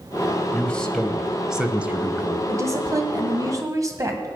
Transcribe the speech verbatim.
You stole, said Mister Doolittle. The discipline and the mutual respect